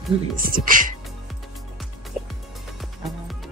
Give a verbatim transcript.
Realistic.